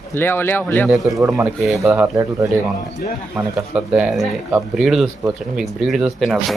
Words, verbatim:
India కూర కూడా మనకి పదహారు లీటర్లు రెడీగా ఉన్నాయి. మనకి అసలు ఆ బ్రీడ్ చూసుకోవచ్చండి. మీకు బ్రీడ్ చూస్తేనే అర్థం